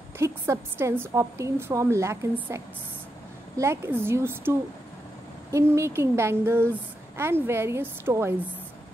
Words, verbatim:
thick substance obtained from lac insects. Lac is used to in making bangles and various toys.